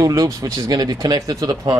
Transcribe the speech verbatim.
loops, which is going to be connected to the pump.